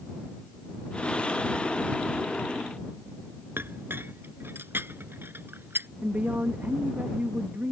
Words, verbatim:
And beyond any that you would dream.